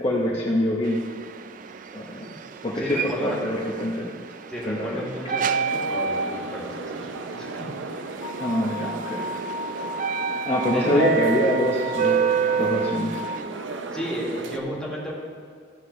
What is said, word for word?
¿Cuál versión yo vi? Porque sí, por la que cuenta. Sí, recuerdo mucho. Ah, ya, ok. Ah, pues no sabía que había dos, dos versiones. Sí, yo justamente